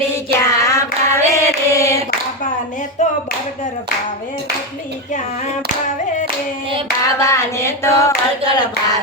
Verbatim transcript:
ક્યાં ભાવે રે બાબાને તો બર્ગર ભાવે રોટલી ક્યાં ભાવે રે બાબાને તો બર્ગર ભાવે